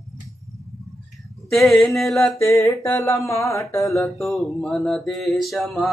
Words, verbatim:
తేనెల తేటల మాటలతో మన దేశమా